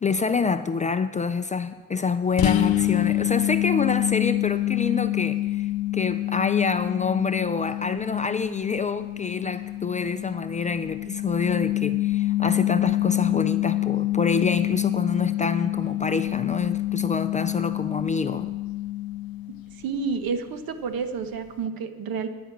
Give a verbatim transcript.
le sale natural todas esas, esas buenas acciones. O sea, sé que es una serie, pero qué lindo que, que haya un hombre o a- al menos alguien ideó que él actúe de esa manera en el episodio de que hace tantas cosas bonitas por, por ella, incluso cuando no están como pareja, ¿no? Incluso cuando están solo como amigos. Sí, es justo por eso, o sea, como que realmente